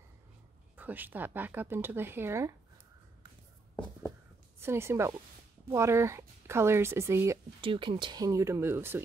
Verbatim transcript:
push that back up into the hair. So the nice thing about watercolors is they do continue to move. So